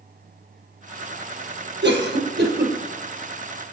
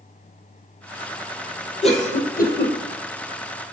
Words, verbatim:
(no speech)